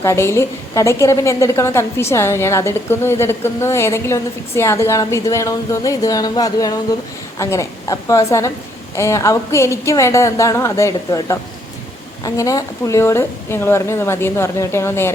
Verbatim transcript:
കടയിൽ കടയിൽ കയറിയാൽ പിന്നെ എന്തെടുക്കണം കൺഫ്യൂഷൻ ആണ്. ഞാൻ അതെടുക്കുന്നു ഇതെടുക്കുന്നു ഏതെങ്കിലും ഒന്ന് ഫിക്സ് ചെയ്യാം. അത് കാണുമ്പോൾ ഇത് വേണമെന്ന് തോന്നുന്നു, ഇത് കാണുമ്പോൾ അത് വേണമെന്ന് തോന്നുന്നു, അങ്ങനെ. അപ്പോൾ അവസാനം അവൾക്ക് എനിക്കും വേണ്ടത് എന്താണോ അതെടുത്തു കേട്ടോ. അങ്ങനെ പുള്ളിയോട് ഞങ്ങൾ പറഞ്ഞു ഇത് മതിയെന്ന് പറഞ്ഞു കേട്ടോ. ഞങ്ങൾ നേരെ